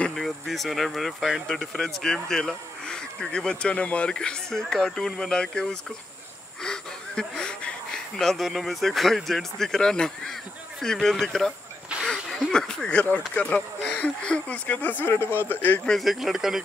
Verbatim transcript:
बीस मिनट मैंने find the difference game खेला क्योंकि बच्चों ने मार्कर से कार्टून बना के उसको ना दोनों में से कोई जेंट्स दिख रहा ना फीमेल दिख रहा। मैं फिगर आउट कर रहा हूँ। उसके दस मिनट बाद एक में से एक लड़का निकल